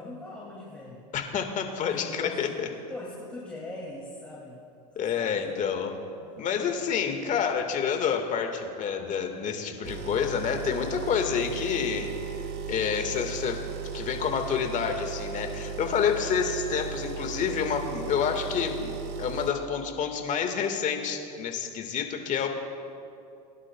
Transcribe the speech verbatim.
com calma de velho. Pode crer. Pô, escuto jazz, sabe? Essas coisas. É, então. Mas assim, cara, tirando a parte é, da- desse tipo de coisa, né? Tem muita coisa aí que, é, cê- cê- que vem com a maturidade, assim, né? Eu falei pra você esses tempos, inclusive, uma, eu acho que é uma das, um dos pontos mais recentes nesse quesito, que é o